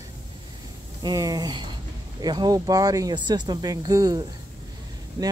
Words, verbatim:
and your whole body and your system been good.